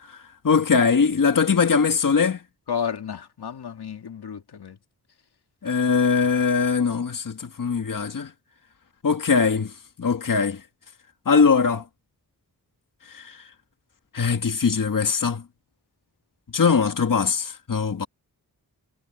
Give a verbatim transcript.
Ok, la tua tipa ti ha messo le? Corna, mamma mia, che brutta questa. Eh, no, questo è troppo non mi piace. Ok, ok. Allora, è difficile questa. C'è un altro pass. Oh,